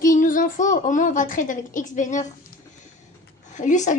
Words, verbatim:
Puis il nous en faut. Au moins, on va trade avec X-Banner. Lui, ça